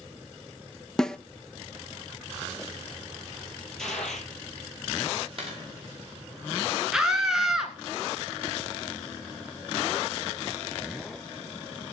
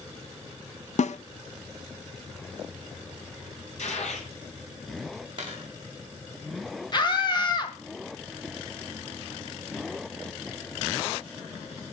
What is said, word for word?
(no speech)